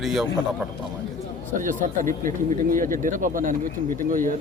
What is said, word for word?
ਫਟਾਫਟ ਪਾਵਾਂਗੇ ਸਰ। ਜਿਸ ਤਰ੍ਹਾਂ ਤੁਹਾਡੀ ਪਲੇਟਿੰਗ ਮੀਟਿੰਗ ਹੋਈ ਅੱਜ ਡੇਰਾ ਬਾਬਾ ਨਾਨਕ ਵਿੱਚ ਮੀਟਿੰਗ ਹੋਈ ਹੈ